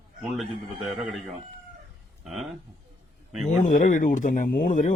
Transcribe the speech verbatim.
மூணு லட்சத்து பத்தாயிரம் ரூபாய் கிடைக்கும். மூணு தடவை வீடு கொடுத்தேன். மூணு தடவை